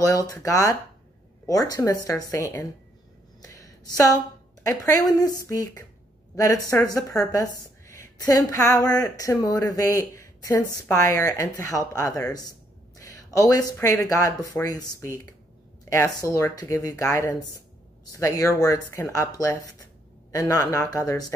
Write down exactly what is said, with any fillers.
loyal to God or to Mister Satan. So I pray when you speak that it serves a purpose to empower, to motivate, to inspire, and to help others. Always pray to God before you speak. Ask the Lord to give you guidance so that your words can uplift and not knock others down.